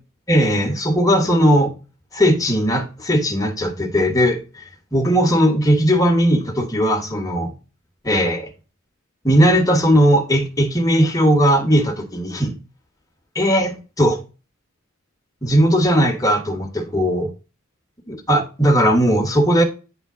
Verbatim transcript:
ええ、そこがその聖地にな聖地になっちゃってて、で、僕もその劇場版見に行った時は、その、ええ、見慣れたそのえ駅名標が見えた時に、ええっと、地元じゃないかと思ってこう、あ、だからもうそこで